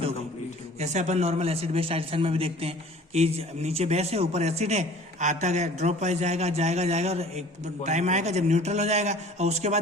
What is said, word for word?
होगा। जैसे अपन normal acid base addition में भी देखते हैं कि नीचे बेस है ऊपर एसिड है, आता गया ड्रॉप वाइज जाएगा जाएगा जाएगा और एक टाइम आएगा जब न्यूट्रल हो जाएगा और उसके बाद